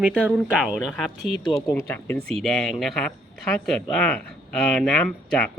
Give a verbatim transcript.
มิเตอร์รุ่นเก่านะครับที่ตัวกงจักรเป็นสีแดงนะครับถ้าเกิดว่าน้ำจาก